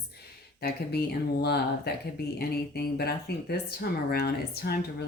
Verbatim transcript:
That could be in love. That could be anything. But I think this time around, it's time to really